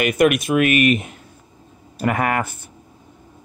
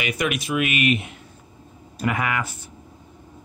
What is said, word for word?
thirty-three and a half